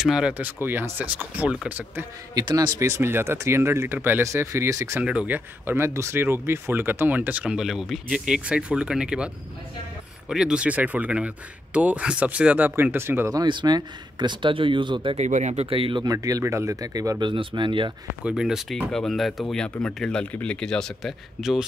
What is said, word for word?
में आ रहा है तो इसको यहाँ से इसको फोल्ड कर सकते हैं, इतना स्पेस मिल जाता है। तीन सौ लीटर पहले से, फिर ये छह सौ हो गया। और मैं दूसरी रोक भी फोल्ड करता हूँ, वन टच क्रम्बल है वो भी। ये एक साइड फोल्ड करने के बाद और ये दूसरी साइड फोल्ड करने में। तो सबसे ज़्यादा आपको इंटरेस्टिंग बताता हूँ, इसमें क्रिस्टा जो यूज़ होता है, कई बार यहाँ पे कई लोग मटेरियल भी डाल देते हैं, कई बार बिजनेसमैन या कोई भी इंडस्ट्री का बंदा है तो वो यहाँ पे मटेरियल डाल के भी लेके जा सकता है, जो